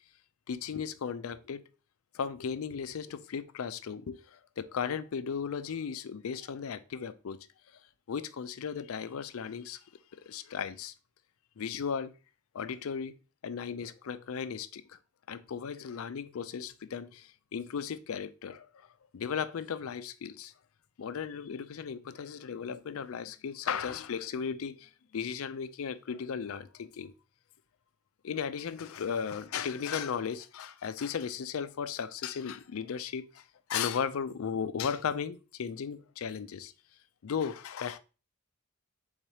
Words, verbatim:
Teaching is conducted from gaining lessons to flipped classroom. The current pedagogy is based on the active approach, which consider the diverse learning s- styles, visual, auditory, and kines- kinesthetic, and provides the learning process with an inclusive character. Development of life skills. Modern edu- education emphasizes the development of life skills such as flexibility, decision making, and critical learn thinking. In addition to uh, technical knowledge, as these are essential for success in leadership and over- overcoming changing challenges. Though